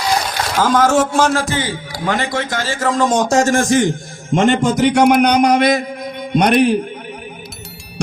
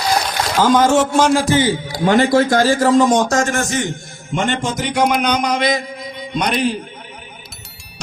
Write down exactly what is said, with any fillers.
આ મારું અપમાન નથી, મને કોઈ કાર્યક્રમનો મોહતાજ નથી. મને પત્રિકામાં નામ આવે, મારી